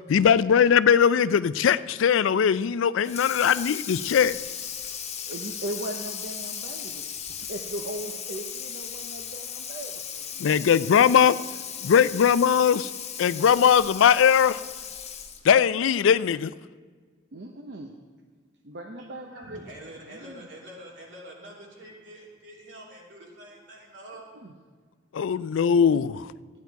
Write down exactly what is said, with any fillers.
He about to bring that baby over here because the check stand over here. He know ain't none of that. I need this check. It wasn't no damn baby. That's the whole thing. Man, cause grandma, great grandmas, and grandmas of my era, they ain't leave they nigga. Mm-mm. Bring the baby. And let, and, let, and, let, and let another chick get, get him and do the same thing to her. Oh no.